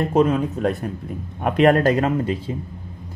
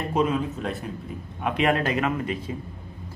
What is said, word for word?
chorionic fly sampling आप ये वाले डायग्राम में देखिए,